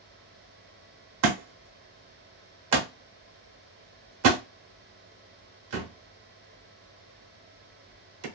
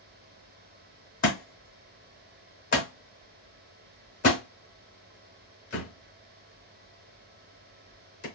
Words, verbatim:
(no speech)